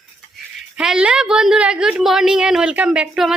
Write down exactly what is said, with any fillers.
hello বন্ধুরা, good morning and welcome back to আমার